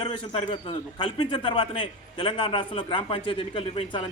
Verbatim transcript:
reservation కల్పించిన తర్వాతనే తెలంగాణ రాష్ట్రంలో గ్రామ పంచాయతీ ఎన్నికలు నిర్వహించాలని